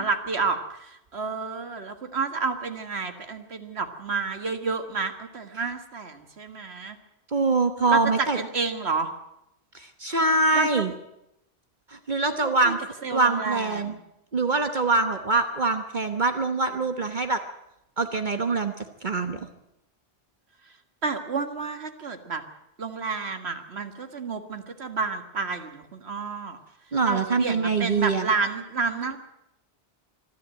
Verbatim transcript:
น่ารักดีออกเออแล้วคุณอ้อจะเอาเป็นยังไงเป็นเป็นดอกไม้เยอะๆมาตั้งแต่ห้าแสนใช่ไหมโอ้พอเราจะไหมจัดแต่กันเองเหรอใช่เราจะหรือเราจะวางกับเซลล์วางโรงแพแรลนมหรือว่าเราจะวางแบบว่าวางแพลนวาดลงวาดรูปแล้วให้แบบออร์แกไนซ์โรงแรมจัดการเหรอแต่อ้วนว่าถ้าเกิดแบบโรงแรมอ่ะมันก็จะงบมันก็จะบานปลายอยู่นะคุณอ้อหรอเราแล้วเปลี่ทำยนยังไงมาเป็นดีแบบอะร้านร้านนั่ง